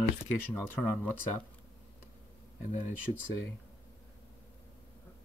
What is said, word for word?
notification, I'll turn on WhatsApp, and then it should say